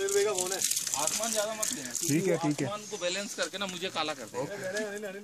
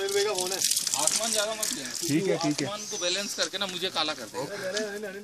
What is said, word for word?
आसमान ज्यादा मत लेना, ठीक है ठीक है, आसमान को बैलेंस करके ना मुझे काला कर देगा।